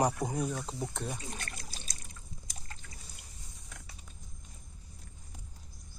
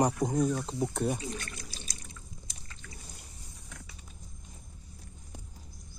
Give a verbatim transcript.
Mapuhnya juga kebuka.